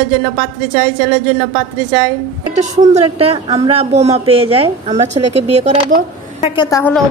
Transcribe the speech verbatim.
জন্য পাত্রী চাই, ছেলের জন্য পাত্রী চাই। একটা সুন্দর একটা আমরা বৌমা পেয়ে যাই, আমরা ছেলেকে বিয়ে করাবো থাকে, তাহলে